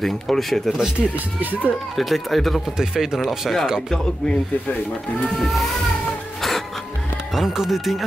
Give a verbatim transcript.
ding. Holy shit, dit Wat lijkt... is dit? Is dit, is dit de... Dit lijkt eerder op een tv dan een afzuigkap. Ja, ik dacht ook meer een tv, maar ik weet niet. Waarom kan dit ding